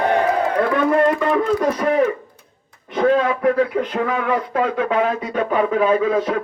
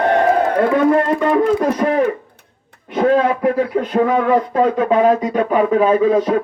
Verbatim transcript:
এবং এই বাংলাদেশে সে আপনাদেরকে সোনার রাস্তা হয়তো বানাই দিতে পারবে না, এগুলো সে